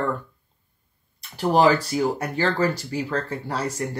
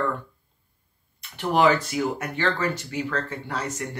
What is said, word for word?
towards you, and you're going to be recognized in